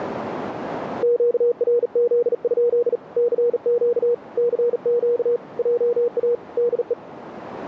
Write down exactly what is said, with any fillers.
(no speech)